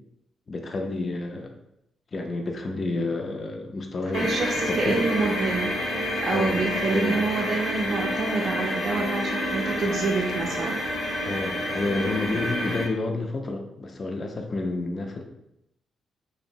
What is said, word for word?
بتخلّي يعني بتخلّي مستواي الشخص كإنه يتدهور. مدمن، أو آه، بيخلّيه إن هو دايمًا مُعتمد على الدوا ده عشان حياته تتضبط مثلًا. آه، هو هو جه قدامي يقعد لي فترة، بس هو للأسف من الناس